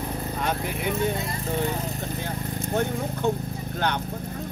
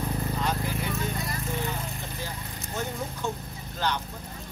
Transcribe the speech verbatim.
à, cái em đi rồi cần đeo có những lúc không làm